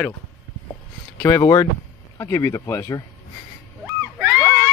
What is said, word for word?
Can we have a word? I'll give you the pleasure.